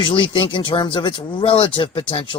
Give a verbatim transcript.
usually think in terms of its relative potential